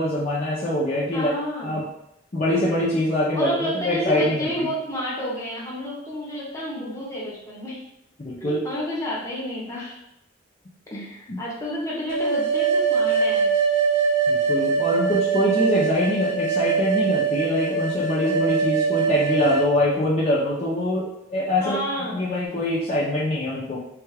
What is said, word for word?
ज़माना ऐसा हो गया है कि ल हाँ। आप बड़ी से बड़ी चीज़ आके और अब बैठो लगता तो है जैसे एक्साइट नहीं बच्चे भी होती। बहुत स्मार्ट हो गए हैं। हम लोग तो मुझे लगता है हम बुद्धू थे बचपन में। बिल्कुल। हमें कुछ आता ही नहीं था। आजकल तो छोटे-छोटे बच्चे इतने स्मार्ट हैं। बिल्कुल और कुछ कोई चीज़ एक्साइट नहीं कर एक्साइटेड नहीं करती है लाइक उनसे बड़ी से बड़ी चीज़ कोई टेक भी ला दो, आईफ़ोन भी कर दो तो वो ए ऐसा लगता है हाँ। कि भाई कोई एक्साइटमेंट नहीं है उनको।